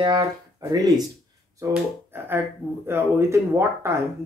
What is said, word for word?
they are released. So at uh, within what time